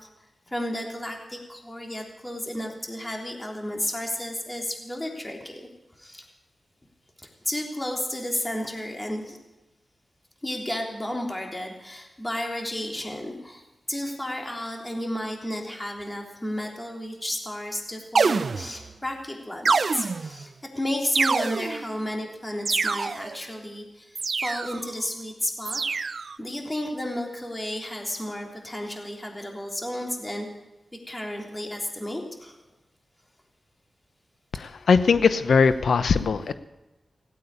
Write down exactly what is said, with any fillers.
from the galactic core yet close enough to heavy element sources is really tricky. Too close to the center and you get bombarded by radiation. Too far out and you might not have enough metal-rich stars to form rocky planets. It makes me wonder how many planets might actually fall into the sweet spot. Do you think the Milky Way has more potentially habitable zones than we currently estimate? I think it's very possible.